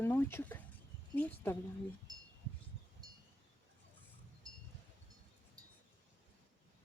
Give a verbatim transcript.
Ночок і вставляю.